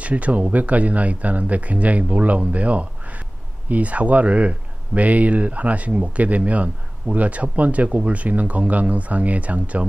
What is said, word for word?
칠천오백가지나 있다는데 굉장히 놀라운데요. 이 사과를 매일 하나씩 먹게 되면 우리가 첫 번째 꼽을 수 있는 건강상의 장점,